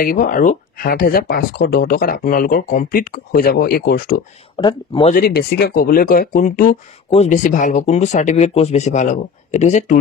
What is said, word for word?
লাগিব আৰু সাত হাজাৰ পাঁচশ দহ টকাত আপোনালোকৰ কমপ্লিট হৈ যাব এই কোৰ্সটো অৰ্থাৎ মই যদি বেছিকৈ ক'বলৈ কয় কোনটো কোৰ্স বেছি ভাল হ'ব কোনটো সাৰ্টিফিকেট কোৰ্স বেছি ভাল হ'ব এটো হৈছে